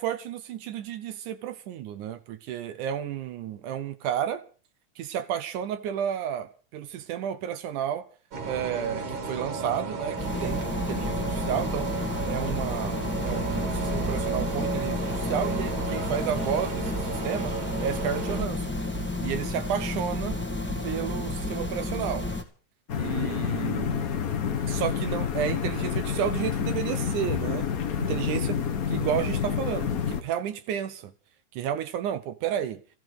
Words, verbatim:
forte no sentido de, de ser profundo, né? Porque é um, é um cara que se apaixona pela, pelo sistema operacional é, que foi lançado, né? Que tem inteligência artificial, então é, uma, é um sistema operacional com inteligência artificial e quem faz a voz desse sistema é a Scarlett Johansson. E ele se apaixona pelo sistema operacional. Só que não é inteligência artificial do jeito que deveria ser, né? Inteligência igual a gente está falando, que realmente pensa, que realmente fala, não, pô, peraí,